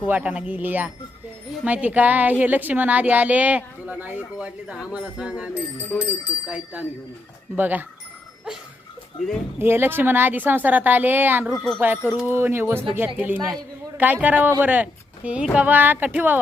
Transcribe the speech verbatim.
वाटाणा गेली या माहिती काय हे लक्ष्मण आधी आले तुला नाही वाटली तर आम्हाला सांग आम्ही काही ताण घेऊन बघा हे लक्ष्मण आधी संसारात आले आणि रूप रुपया करून हे वस्तू घेतलेली मी काय करावं बरं हे इकावा का ठेवावं